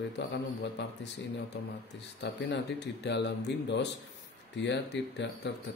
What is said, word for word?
itu akan membuat partisi ini otomatis, tapi nanti di dalam Windows dia tidak terdeteksi